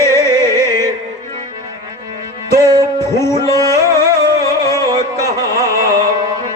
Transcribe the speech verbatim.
तो फूलों